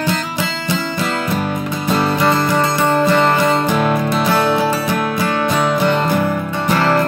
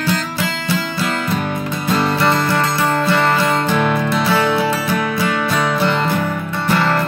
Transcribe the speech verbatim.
(no speech)